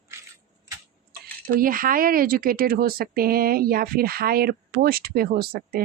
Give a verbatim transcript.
तो ये higher educated हो सकते हैं या फिर हायर पोस्ट पे हो सकते हैं।